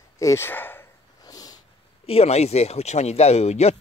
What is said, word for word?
És jön a izé, hogy Sanyi, de ő jött,